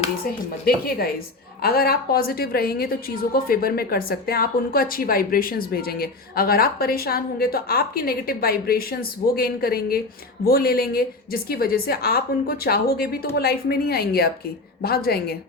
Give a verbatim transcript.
जल्दी से हिम्मत। देखिए गाइज, अगर आप पॉजिटिव रहेंगे तो चीज़ों को फेवर में कर सकते हैं, आप उनको अच्छी वाइब्रेशंस भेजेंगे। अगर आप परेशान होंगे तो आपकी नेगेटिव वाइब्रेशंस वो गेन करेंगे, वो ले लेंगे, जिसकी वजह से आप उनको चाहोगे भी तो वो लाइफ में नहीं आएंगे, आपकी भाग जाएंगे।